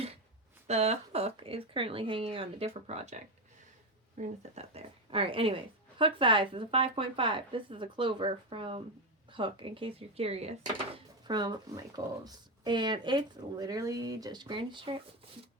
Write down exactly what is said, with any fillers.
The hook is currently hanging on a different project. We're going to set that there. Alright, anyways. Hook size is a five point five. This is a Clover from Hook, in case you're curious, from Michaels. And it's literally just granny strip.